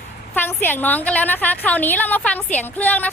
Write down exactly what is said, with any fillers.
ฟังเสียงน้องกันแล้วนะคะคราวนี้เรามาฟังเสียงเครื่องนะคะ